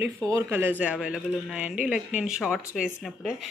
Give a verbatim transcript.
Four colours available ఉన్నాయండి. Like నేను shorts వేసినప్పుడే